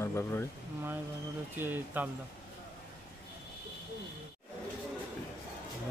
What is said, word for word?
বাবার মায়ের বাবার হচ্ছে তালদা।